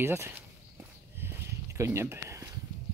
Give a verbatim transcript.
Könnyebb.